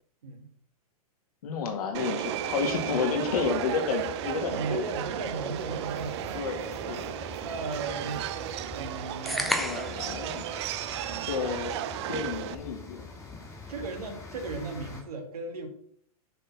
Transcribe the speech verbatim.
诺兰那个超级柏林电影不是很不是很牛。对，电影里这个人的这个人的名字跟另